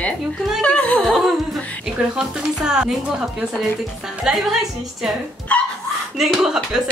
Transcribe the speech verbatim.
よくない結構え、これ本当にさ、年号発表されるときさ、ライブ配信しちゃう年号発表される